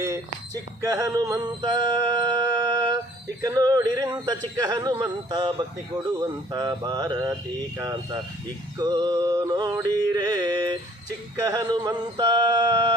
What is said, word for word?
ಚಿಕ್ಕ ಹನುಮಂತ ಇಕ ನೋಡಿರಿಂತ ಚಿಕ್ಕ ಹನುಮಂತ ಭಕ್ತಿ ಕೊಡುವಂತ ಭಾರತೀ ಕಾಂತ ಇಕ್ಕೋ ನೋಡಿರೆ ಚಿಕ್ಕ ಹನುಮಂತ.